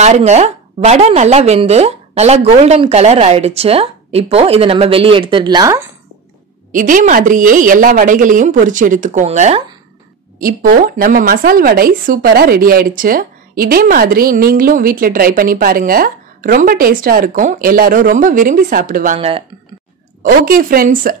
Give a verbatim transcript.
பாருங்க வடை நல்லா வெந்து நல்லா கோல்டன் கலர் ஆயிடுச்சு. இப்போ இத நம்ம வெளியே எடுத்துடலாம். இதே மாதிரியே எல்லா வடைகளையும் பொரிச்சு எடுத்துக்கோங்க. இப்போ நம்ம மசால் வடை சூப்பரா ரெடி ஆயிடுச்சு. இதே மாதிரி நீங்களும் வீட்ல ட்ரை பண்ணி பாருங்க. ரொம்ப டேஸ்டா இருக்கும். எல்லாரும் ரொம்ப விரும்பி சாப்பிடுவாங்க. Okay friends,